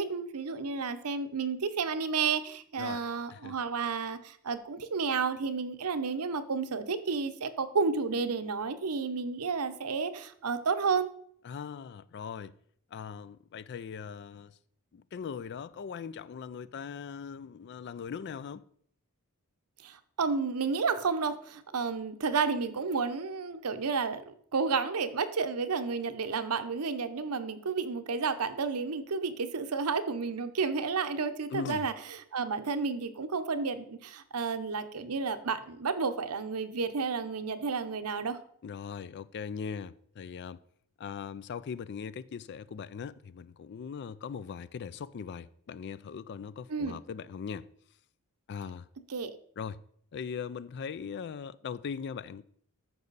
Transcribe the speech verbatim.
thích, ví dụ như là xem mình thích xem anime, Rồi. ờ, hoặc là, ờ, cũng thích mèo thì mình nghĩ là nếu như mà cùng sở thích thì sẽ có cùng chủ đề để nói thì mình nghĩ là sẽ, ờ, tốt hơn. À, rồi, ờ, vậy thì, ờ, s cái người đó có quan trọng là người ta, ờ, là người nước nào hông? Ừm, mình nghĩ là không đâu. Ờm, thật ra thì mình cũng muốn, kiểu như là, cố gắng để bắt chuyện với cả người Nhật để làm bạn với người Nhật, nhưng mà mình cứ bị một cái rào cản tâm lý, mình cứ bị cái sự sợ hãi của mình nó kiềm hãm lại thôi. Chứ thật ra Ừm. là, ờ, bản thân mình thì cũng không phân biệt, ờ, là, kiểu như là, bạn bắt buộc phải là người Việt hay là người Nhật hay là người nào đâu. Rồi, ô kê nha. Thì, ờ, ờ, sau khi mình nghe cái chia sẻ của bạn á, thì mình cũng, ơ, có một vài cái đề xuất như vầy, bạn nghe thử coi nó có phù hợp Ừm. với bạn hông nha. À, Ô kê. rồi, thì, ờ, mình thấy, ơ, đầu tiên nha bạn